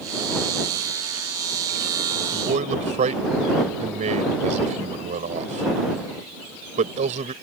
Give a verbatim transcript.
The boy looked frightened and made as if he would let off. But Elzevir